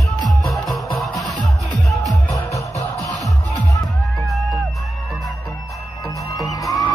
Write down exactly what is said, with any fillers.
(no speech)